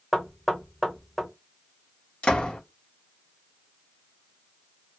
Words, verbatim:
(no speech)